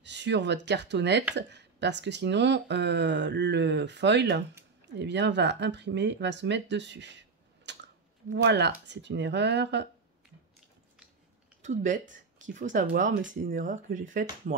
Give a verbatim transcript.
sur votre cartonnette parce que sinon euh, le foil eh bien, va imprimer, va se mettre dessus. Voilà, c'est une erreur toute bête qu'il faut savoir, mais c'est une erreur que j'ai faite moi.